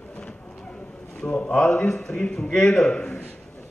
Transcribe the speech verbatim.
So all these three together